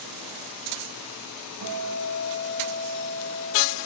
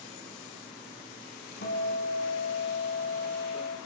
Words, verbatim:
(no speech)